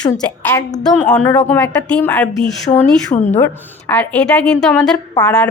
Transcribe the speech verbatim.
শুনছে একদম অন্যরকম একটা থিম আর ভীষণই সুন্দর। আর এটা কিন্তু আমাদের পাড়ার